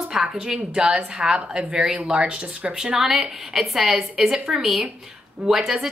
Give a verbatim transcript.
packaging does have a very large description on it. It says, is it for me? What does it